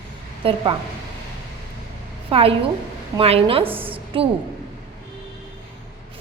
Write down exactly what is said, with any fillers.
तर पहा five minus two,